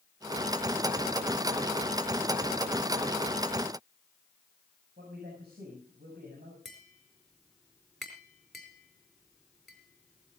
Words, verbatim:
What we then perceive will be an emotion.